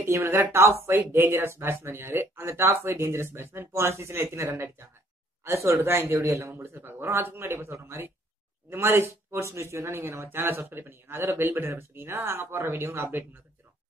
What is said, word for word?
டீம்ல top five dangerous batsman யாரு, அந்த டாப் ஃபைவ் டேஞ்சரஸ் பேட்ஸ்மேன் போன சீசன்ல எத்தனை ரன் அடிச்சாங்க, அதை சொல்றதுதான் இந்த வீடியோ நம்ம முடிச்சு பார்க்க போறோம். அதுக்கு முன்னாடி இப்ப சொல்ற மாதிரி இந்த மாதிரி ஸ்போர்ட்ஸ் நியூஸ் வேணா நீங்க நம்ம சேனல் சப்ஸ்கிரைப் பண்ணிக்கோங்க, அதோட பெல் பட்டன் சொன்னீங்கன்னா நாங்க போடுற வீடியோ அப்டேட் பண்ண வச்சிடும்.